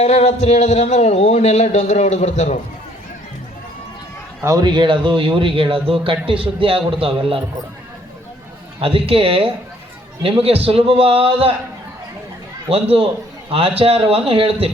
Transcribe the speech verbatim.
ಯಾರ್ಯಾರ ಹೇಳಿದ್ರೆ ಅಂದ್ರೆ ಅವ್ರು ಓಣೆಲ್ಲ ಡೊಂಗರ ಹೊಡೆದು ಬರ್ತಾರೆ. ಅವ್ರು ಅವ್ರಿಗೆ ಹೇಳೋದು ಇವ್ರಿಗೆ ಹೇಳೋದು ಕಟ್ಟಿ ಸುದ್ದಿ ಆಗ್ಬಿಡ್ತಾವೆ ಎಲ್ಲರೂ ಕೂಡ. ಅದಕ್ಕೆ ನಿಮಗೆ ಸುಲಭವಾದ ಒಂದು ಆಚಾರವನ್ನು ಹೇಳ್ತೀನಿ.